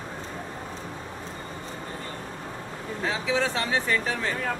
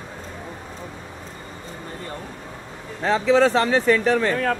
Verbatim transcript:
आपके बड़ा सामने सेंटर में